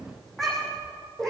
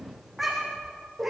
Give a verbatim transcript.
(no speech)